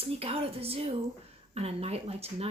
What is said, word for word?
sneak out of the zoo on a night like tonight.